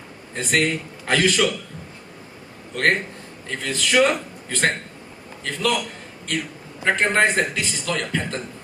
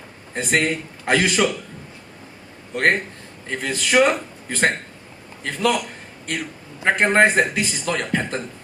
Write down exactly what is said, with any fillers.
and say, are you sure? Okay? If it's sure, you send. If not, it recognize that this is not your pattern.